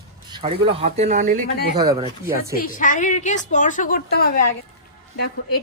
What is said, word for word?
শাড়িগুলো হাতে না নিলে কি বোঝা যাবে না কি আছে। শাড়িকে স্পর্শ করতে হবে আগে। দেখো